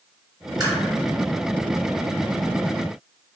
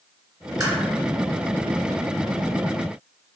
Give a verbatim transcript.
(no speech)